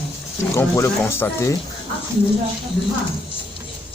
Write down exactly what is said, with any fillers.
Comme vous pouvez le constater,